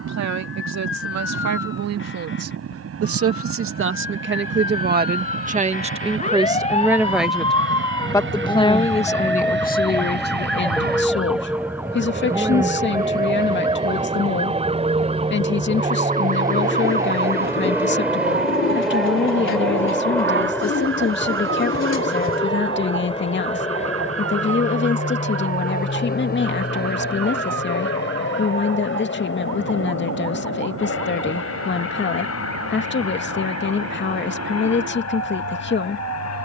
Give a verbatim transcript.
ploughing exerts the most favourable influence. The surface is thus mechanically divided, changed, increased and renovated, but the ploughing is only auxiliary to the end sought. His affections seemed to reanimate towards them all, and his interest in their welfare again became perceptible. After all the other illusory does, the symptoms should be carefully observed without doing anything else, with the view of instituting whatever treatment may afterwards be necessary. We wind up the treatment with another dose of Apis thirty, one pellet, after which the organic power is permitted to complete the cure.